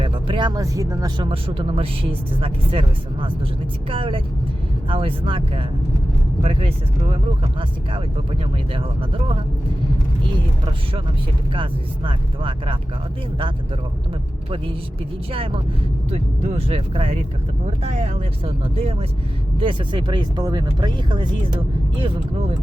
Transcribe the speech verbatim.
Прямо згідно нашого маршруту номер шість, знаки сервісу нас дуже не цікавлять, а ось знак перехрестя з круговим рухом нас цікавить, бо по ньому йде головна дорога. І про що нам ще підказує знак два крапка один, дати дорогу. То ми під'їжджаємо, тут дуже вкрай рідко хто повертає, але все одно дивимось. Десь оцей проїзд половину проїхали з'їзду і вимкнули